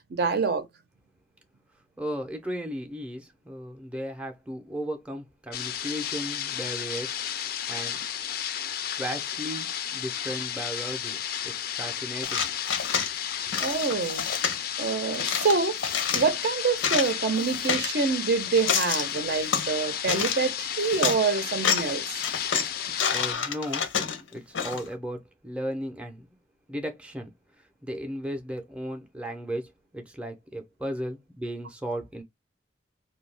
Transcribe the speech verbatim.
dialogue. Uh, it really is. Uh, they have to overcome communication barriers and vastly different biology. It's fascinating. Oh, uh, so what kind of uh, communication did they have? Like uh, telepathy or something else? Uh, no, it's all about learning and deduction. They invest their own language. It's like a puzzle being solved in.